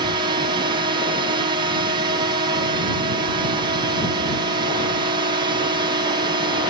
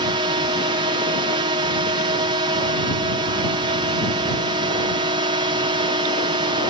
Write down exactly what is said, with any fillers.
(no speech)